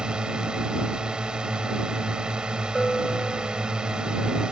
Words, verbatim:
(no speech)